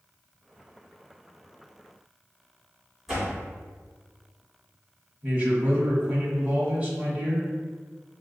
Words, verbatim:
Is your brother acquainted with all this, my dear?